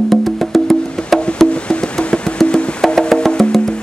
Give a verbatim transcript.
(no speech)